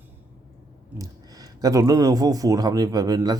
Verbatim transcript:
กระตุ้นเรื่องเรื่องฟูฟูนะครับนี่เป็นลัก